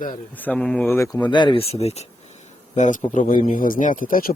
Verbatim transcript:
На самому великому дереві сидить. Зараз спробуємо його зняти. Та,